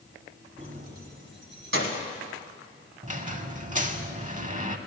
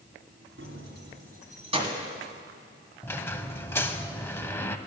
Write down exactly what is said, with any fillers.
(no speech)